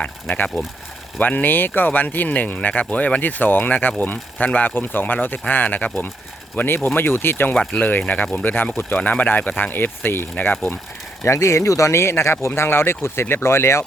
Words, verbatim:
นะครับผมวันนี้ก็วันที่หนึ่งนะครับผมวันที่สองนะครับผมธันวาคมสองพันห้าร้อยสิบห้านะครับผมวันนี้ผมมาอยู่ที่จังหวัดเลยนะครับผมเดินทางมาขุดเจาะน้ำบาดาลกับทาง เอฟ ซี นะครับผมอย่างที่เห็นอยู่ตอนนี้นะครับผมทางเราได้ขุดเสร็จเรียบร้อยแล้ว